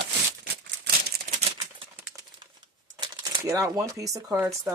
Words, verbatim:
Get out one piece of cardstock.